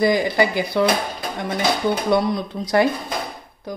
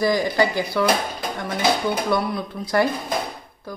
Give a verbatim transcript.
যে এটা গ্যাসৰ মানে ষ্টভ লম নতুন চাই তো